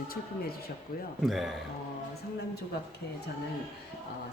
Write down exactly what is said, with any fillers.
출품해 주셨고요. 네. 어, 성남조각회전을 어,